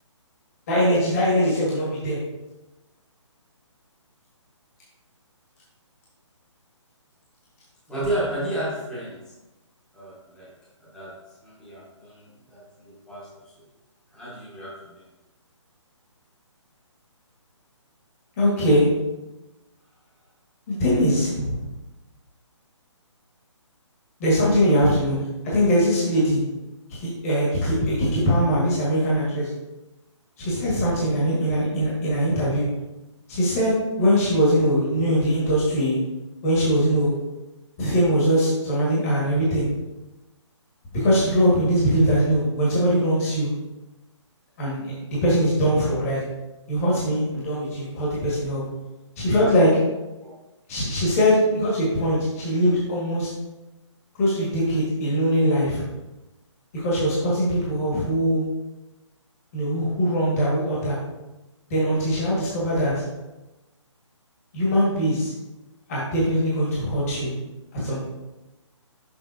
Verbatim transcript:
大事大事に手を伸びて、Wajar, but he had friends uh, like that maybe have done that in the past also. And how do you react to them? Okay, the thing is, there's something you have to know. I think there's this lady, Kiki, uh, Kiki, Kiki Palmer, this American actress. She said something in an, in, an, in, an, in an interview. She said when she was you know, new in the industry, when she was you know, fame was just surrounding her and everything, because she grew up in this belief that you know, when somebody wants you and the person is done for, like you hurt me, I'm done with you, cut the person up. She felt like she, she said it got to a point she lived almost close to a decade a lonely life because she was cutting people off who you know who, who wronged her, who hurt her. Then until she now discovered that human beings are definitely going to hurt you at some